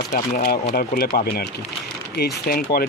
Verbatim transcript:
আপনারা অর্ডার করলে পাবেন আর কি। এই সেম কোয়ালিটি